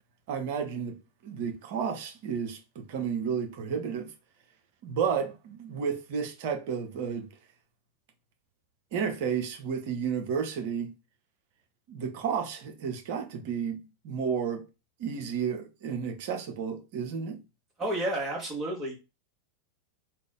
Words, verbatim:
I imagine the, the cost is becoming really prohibitive. But with this type of uh, interface with the university, the cost has got to be more easier and accessible, isn't it? Oh yeah, absolutely.